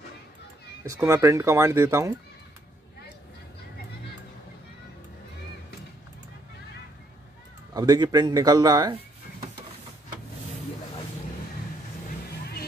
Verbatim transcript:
इसको मैं print command देता हूँ। अब देखिए प्रिंट निकल रहा है।